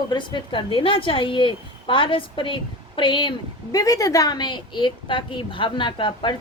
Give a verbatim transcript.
विस्तृत कर देना चाहिए। पारस्परिक प्रेम विविधता में एकता की भावना का